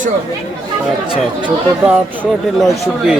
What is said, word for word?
আচ্ছা ছোটটা আটশো, এটা নয়শো বিশ।